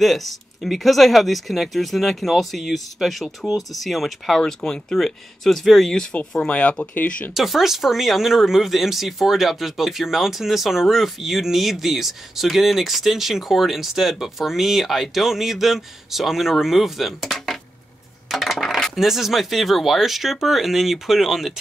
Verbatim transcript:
this. And because I have these connectors, then I can also use special tools to see how much power is going through it. So it's very useful for my application. So first for me, I'm going to remove the M C four adapters, but if you're mounting this on a roof, you need these. So get an extension cord instead, but for me, I don't need them, so I'm going to remove them. And this is my favorite wire stripper, and then you put it on the